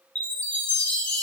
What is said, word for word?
(no speech)